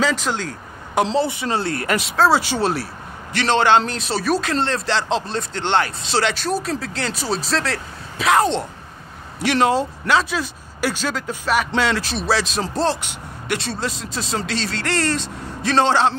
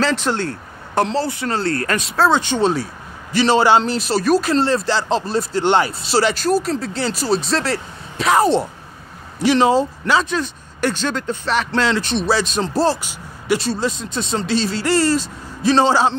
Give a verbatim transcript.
mentally, emotionally, and spiritually. You know what I mean? So you can live that uplifted life so that you can begin to exhibit power. You know, not just exhibit the fact, man, that you read some books, that you listened to some D V Ds. You know what I mean?